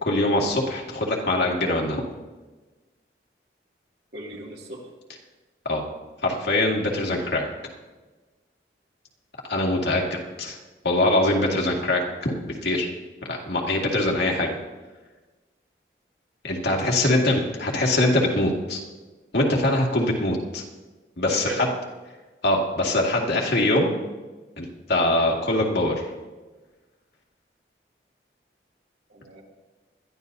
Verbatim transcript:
كل يوم على الصبح تاخد لك معلقه كبيره منها. كل يوم الصبح. اه حرفيا better than crack. انا متاكد والله العظيم better than crack بكتير. ما هي better than اي حاجه. انت هتحس ان انت بت... هتحس ان انت بتموت، وانت فعلا هتكون بتموت، بس لحد اه بس لحد اخر يوم انت كلك باور.